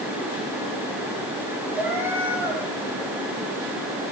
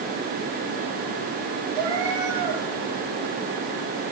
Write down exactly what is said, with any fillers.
(no speech)